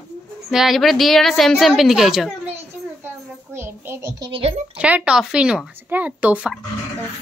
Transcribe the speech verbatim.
आज पूरा दी जण सेम सेम पिंधि के आइछो से टॉफी नुआ से तोहफा।